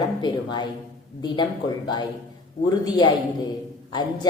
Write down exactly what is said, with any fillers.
பெறுவாய். திடம் கொள்வாய். உறுதியாயிரு. அஞ்சா